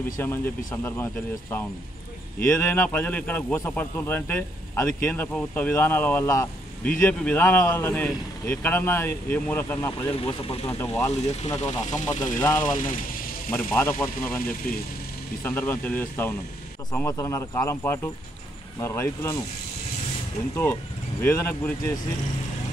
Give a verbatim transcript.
విషయం అని చెప్పి సందర్భంగా తెలియజేస్తా ఉంది. ఏదైనా ప్రజలు ఇక్కడ గోసపడుతుంటారంటే అది కేంద్ర ప్రభుత్వ విధానాల వల్ల, బీజేపీ విధానాల వల్లనే ఎక్కడన్నా ఏ మూలకన్నా ప్రజలు గోసపడుతున్నారంటే వాళ్ళు చేస్తున్నటువంటి అసంబద్ధ విధానాల వల్లనే మరి బాధపడుతున్నారని చెప్పి ఈ సందర్భంగా తెలియజేస్తూ ఉన్నాం. సంవత్సరంన్నర కాలం పాటు మరి రైతులను ఎంతో వేదనకు గురి చేసి